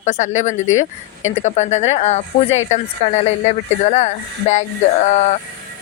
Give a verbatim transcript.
ವಾಪಸ್ ಅಲ್ಲೇ ಬಂದಿದ್ದೀವಿ. ಎಂತಕ್ಕಪ್ಪ ಅಂತಂದರೆ ಪೂಜೆ ಐಟಮ್ಸ್ಗಳನ್ನೆಲ್ಲ ಇಲ್ಲೇ ಬಿಟ್ಟಿದ್ವಲ್ಲ, ಬ್ಯಾಗ್